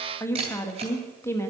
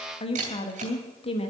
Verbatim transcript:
Are you proud of me? They meant